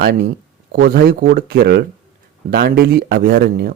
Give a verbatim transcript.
आणि कोझाईकोड केरळ, दांडेली अभयारण्य